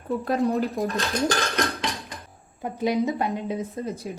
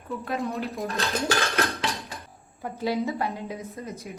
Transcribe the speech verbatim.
cooker மூடி போட்டுட்டு பத்துலேருந்து பன்னெண்டு விசில் வச்சு